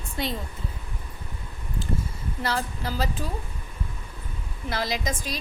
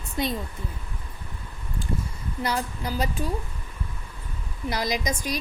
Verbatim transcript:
नहीं होती है. Now number two. Now let us read